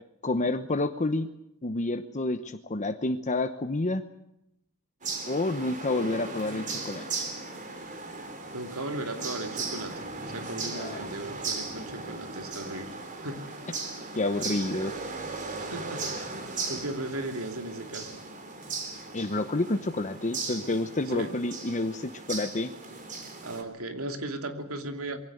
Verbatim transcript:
¿Comer brócoli cubierto de chocolate en cada comida o nunca volver a probar el chocolate? Nunca volver a probar el chocolate. Esa combinación de brócoli con chocolate está horrible. Qué aburrido. ¿Tú qué preferirías en ese caso? El brócoli con chocolate, pues me gusta el Sí. brócoli y me gusta el chocolate. Ah, ok. No, es que yo tampoco soy muy